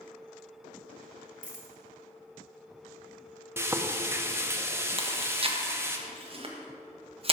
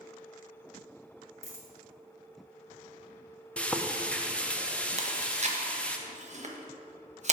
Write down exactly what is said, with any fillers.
(no speech)